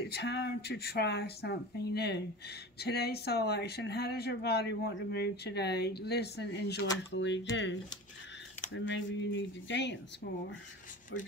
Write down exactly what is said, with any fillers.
It's time to try something new. Today's soul action. How does your body want to move today? Listen and joyfully do. So maybe you need to dance more. Or